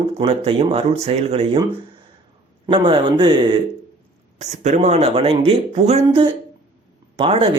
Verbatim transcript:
குணத்தையும் அருள் செயல்களையும் நம்ம வந்து பெருமானை வணங்கி புகழ்ந்து பாட